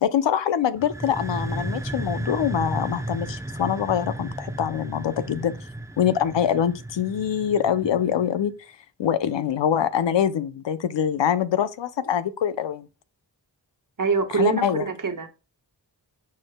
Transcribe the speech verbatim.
لكن صراحة لما كبرت لا، ما ما نميتش الموضوع وما وما اهتمتش. بس وانا صغيرة كنت بحب اعمل الموضوع ده جدا، ونبقى معايا الوان كتير قوي قوي قوي قوي. ويعني اللي هو انا لازم بداية العام الدراسي مثلا انا اجيب كل الالوان. ايوه خليها كلنا كنا معايا. كده.